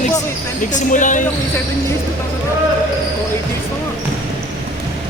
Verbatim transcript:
Nagsimula yung seven years, two thousand eight. O eight years pa nga.